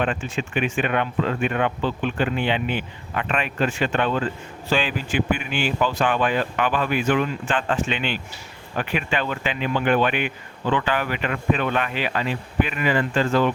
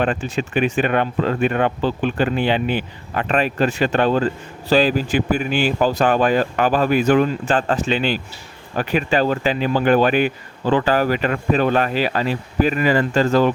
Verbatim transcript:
परिवारातील शेतकरी श्रीराम प्रदीपराव कुलकर्णी यांनी अठरा एकर क्षेत्रावर सोयाबीनची पेरणी पावसाअभावी अभावी जळून जात असल्याने अखेर त्यावर त्यांनी मंगळवारी रोटावेटर फिरवला आहे आणि पेरणीनंतर जवळ